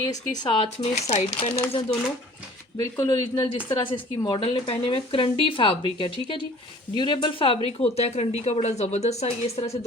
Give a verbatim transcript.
इसकी साथ में साइड पैनल्स हैं दोनों बिल्कुल ओरिजिनल, जिस तरह से इसकी मॉडल ने पहने हुए। करंडी फैब्रिक है, ठीक है जी, ड्यूरेबल फैब्रिक होता है करंडी का, बड़ा ज़बरदस्त सा। ये इस तरह से